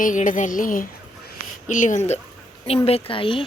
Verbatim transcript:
ಗಿಡದಲ್ಲಿ ಇಲ್ಲಿ ಒಂದು ನಿಂಬೆಕಾಯಿ